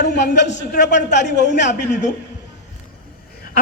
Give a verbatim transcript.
મંગલસૂત્ર પણ તારી વહુને આપી દીધું.